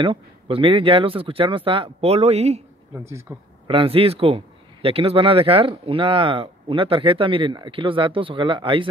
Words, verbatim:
Bueno, pues miren, ya los escucharon, está Polo y Francisco. Francisco. Y aquí nos van a dejar una, una tarjeta, miren, aquí los datos, ojalá ahí se